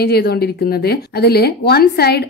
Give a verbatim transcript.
ചെയ്തുകൊണ്ടിരിക്കുന്നത്. അതില് one side